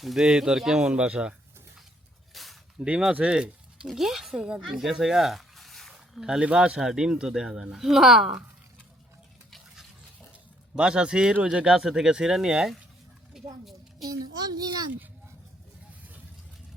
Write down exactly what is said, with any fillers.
দেই তোর কেমন বাসা ডিম আছে গেছে গা গেছে গা খালি বাসা ডিম তো দেখা যায় না না বাসা ছির ওই যে গাছে থেকে ছিঁড়ে নিয়ে আয়